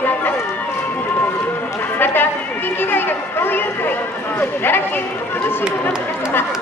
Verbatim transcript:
また近畿大学交友会奈良県福島の皆様